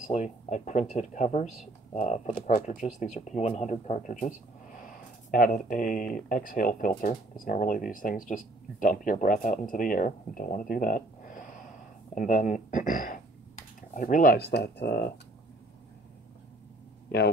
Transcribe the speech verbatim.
I printed covers uh, for the cartridges. These are P one hundred cartridges. Added a exhale filter, because normally these things just dump your breath out into the air. You don't want to do that. And then I realized that, uh, you know,